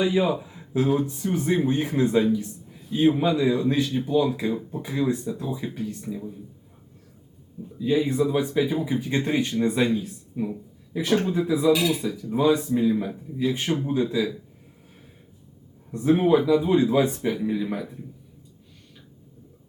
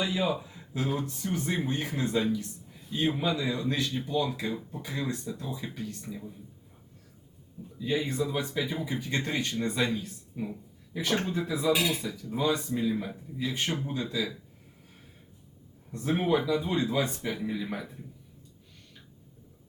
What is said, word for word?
Я цю зиму їх не заніс. І в мене нижні планки покрилися трохи пліснявою. Я їх за двадцять п'ять років тільки тричі не заніс. Ну, якщо будете заносити, дванадцять міліметрів. Якщо будете зимувати на дворі, двадцять п'ять міліметрів.